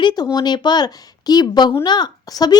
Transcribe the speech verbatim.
होने पर कि बहुना सभी